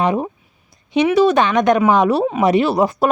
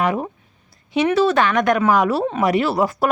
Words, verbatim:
హిందూ దాన ధర్మాలు మరియు వక్ఫ్ల